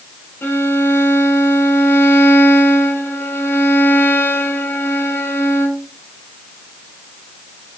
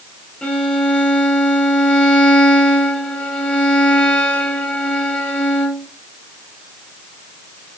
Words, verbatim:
(no speech)